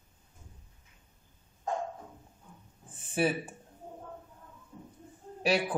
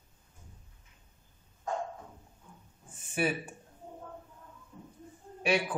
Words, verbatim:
sit, echo.